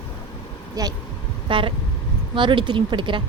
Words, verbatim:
Yai, வேறு மறுபடி திரும்பி படிக்கிற